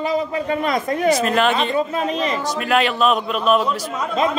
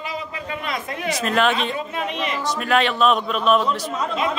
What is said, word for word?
करना सही है, बिस्मिल्लाह, रोकना नहीं है। बिस्मिल्लाह, अल्लाहु अकबर, अल्लाहु अकबर।